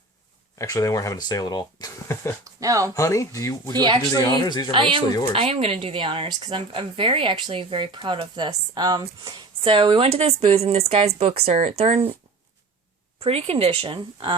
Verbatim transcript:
Actually, they weren't having a sale at all. No. Honey, do you would you like actually, to do the honors? These are mostly yours. I am going to do the honors because I'm I'm very actually very proud of this. Um, so we went to this booth and this guy's books are they're in pretty condition. Um,